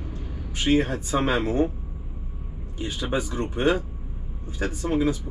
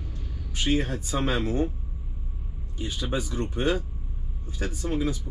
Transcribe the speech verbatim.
przyjechać samemu, jeszcze bez grupy, wtedy co mogę na spokojnie